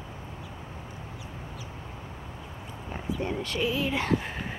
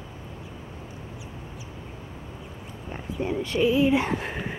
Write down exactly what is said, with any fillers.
Gotta stand in shade.